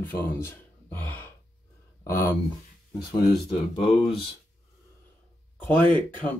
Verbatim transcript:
Phones. Oh. Um, this one is the Bose Quiet Comfort.